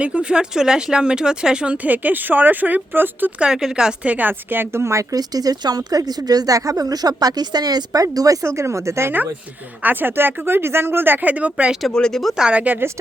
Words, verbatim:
আসসালামু আলাইকুম শর্ট চলে আসলাম মেঠোবাদ ফ্যাশন থেকে সরাসরি প্রস্তুতকারকের কাছ থেকে আজকে একদম মাইক্রো স্টিচের চমৎকার কিছু ড্রেস দেখাবো। এগুলো সব পাকিস্তানি ইন্সপায়ার্ড দুবাই সিল্কের মধ্যে, তাই না? আচ্ছা, তো এক করে ডিজাইনগুলো দেখাই দেবো, প্রাইসটা বলে দেবো, তার আগে অ্যাড্রেসটা